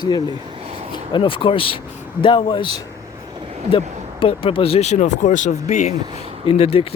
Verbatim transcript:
Clearly. And of course, that was the p- proposition, of course, of being in the dictatorship.